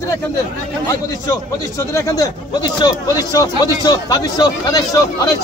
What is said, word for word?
প্রতিশো প্রতিশো প্রতিশো প্রতিশো পঁচিশশো ছাব্বিশশো আড়াইশো